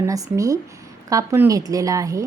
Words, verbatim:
फणस मी कापून घेतलेला आहे.